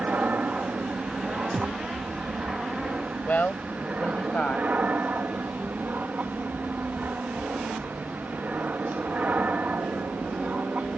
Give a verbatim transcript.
Well, where's the start?